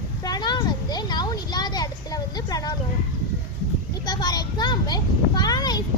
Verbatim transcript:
Pronoun வந்து noun இல்லாத இடத்துல வந்து ப்ரொனவுன் வரும். இப்போ ஃபார் எக்ஸாம்பிள், ஃபலானா இஸ்